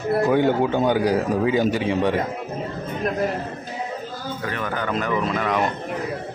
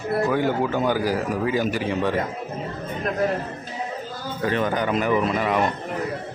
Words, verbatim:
கோயிலில் கூட்டமாக இருக்குது. அந்த வீடியோ அமைச்சிருக்கேன் பாரு. எப்படியும் வர அரை மணி நேரம் ஒரு மணி நேரம் ஆகும்.